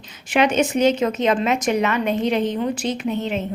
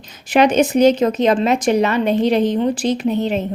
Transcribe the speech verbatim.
शायद इसलिए क्योंकि अब मैं चिल्ला नहीं रही हूँ, चीख नहीं रही हूँ।